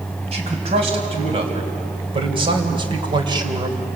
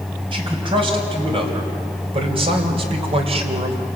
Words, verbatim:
She could trust it to another, but in silence be quite sure of